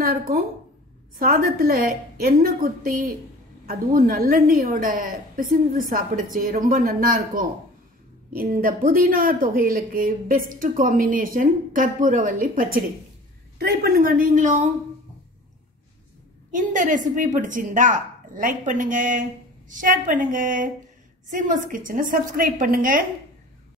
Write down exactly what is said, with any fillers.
இருக்கும். சாதத்துல எண்ணெய் குத்தி அதுவும் நல்லெண்ணெயோட பிசிந்து சாப்பிடுச்சு ரொம்ப நல்லா இருக்கும். இந்த புதினா தொகையிலுக்கு பெஸ்ட் காம்பினேஷன் கற்பூரவள்ளி பச்சடி. ட்ரை பண்ணுங்க நீங்களும். இந்த ரெசிபி பிடிச்சிருந்தா லைக் பண்ணுங்க, ஷேர் பண்ணுங்க, சீமோஸ் கிச்சனை சப்ஸ்கிரைப் பண்ணுங்க.